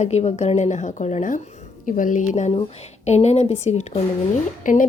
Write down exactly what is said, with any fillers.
ಹಾಗೆ ಒಗ್ಗರಣೆನ ಹಾಕೊಳ್ಳೋಣ. ಇವಲ್ಲಿ ನಾನು ಎಣ್ಣೆನ ಬಿಸಿಗೆ ಇಟ್ಕೊಂಡಿದ್ದೀನಿ. ಎಣ್ಣೆ